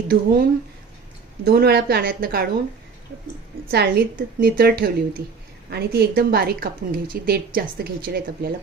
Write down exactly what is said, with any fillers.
धुवून दोन वेळा पाण्यातनं काढून चाळणीत नितळ ठेवली होती आणि ती एकदम बारीक कापून घ्यायची. देठ जास्त घ्यायचे नाहीत आपल्याला.